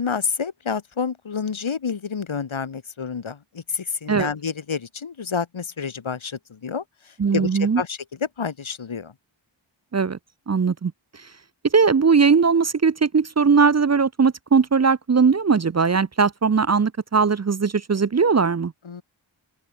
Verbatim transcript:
Bilmezse platform kullanıcıya bildirim göndermek zorunda. Eksik Evet. silinen veriler için düzeltme süreci başlatılıyor Hı ve bu hı. şeffaf şekilde paylaşılıyor. Evet, anladım. Bir de bu yayında olması gibi teknik sorunlarda da böyle otomatik kontroller kullanılıyor mu acaba? Yani platformlar anlık hataları hızlıca çözebiliyorlar mı?